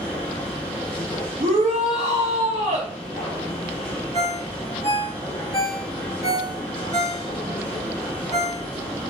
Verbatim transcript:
(no speech)